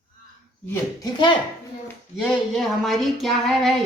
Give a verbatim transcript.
ये, ठीक है। ये ये हमारी क्या है भाई,